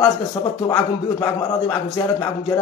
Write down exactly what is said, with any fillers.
اسكن سبقت معكم بيوت، معكم اراضي، معكم سيارات، معكم جنات.